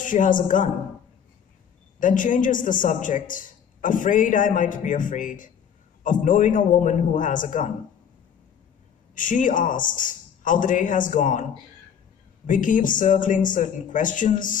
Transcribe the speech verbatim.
she has a gun, then changes the subject, afraid I might be afraid of knowing a woman who has a gun. She asks how the day has gone. We keep circling certain questions